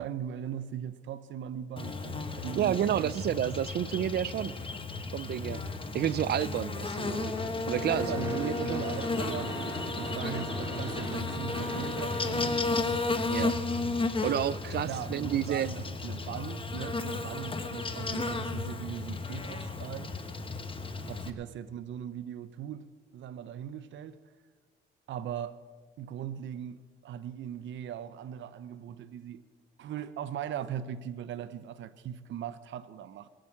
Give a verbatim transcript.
Du erinnerst dich jetzt trotzdem an die Bank. Ja, genau, das ist ja das. Das funktioniert ja schon. Vom Ding her. Ich bin so albern. Aber klar, es funktioniert ja schon. Ja. Oder auch krass, ja, wenn diese... Eine Bank, ne? Ob sie das jetzt mit so einem Video tut, sei mal dahingestellt. Aber grundlegend hat die I N G ja auch andere Angebote, die sie aus meiner Perspektive relativ attraktiv gemacht hat oder macht.